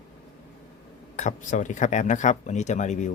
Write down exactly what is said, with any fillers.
ครับสวัสดีครับแอมนะครับวันนี้จะมารีวิว